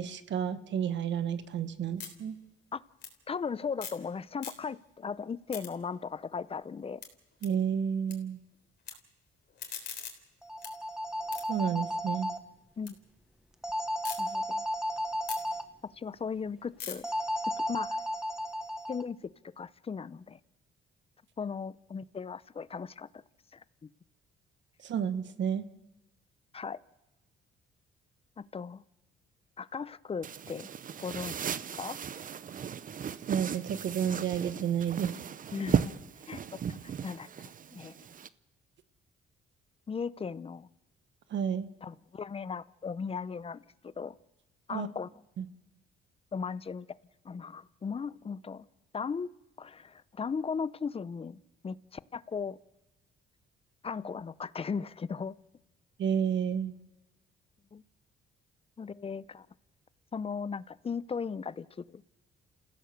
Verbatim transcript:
しか手に入らないって感じなんですね。あ、多分そうだと思います。ちゃんと書いて、あの一世のなんとかって書いてあるんで。へえー。そうなんですね。うん。なので、私はそういうグッズ好き、まあ天然石とか好きなので、そこのお店はすごい楽しかったです。そうなんですね。はい。あと、赤福ってご存知ですか？なんか全く存じ上げてないです。なんだっけ、ね、三重県の、はい、多分有名なお土産なんですけど、あんこのおまんじゅうみたいな、まあ、うま、ほんと、だん、団子の生地にめっちゃこう、あんこが乗っかってるんですけど、えー、それが、そのなんかイートインができる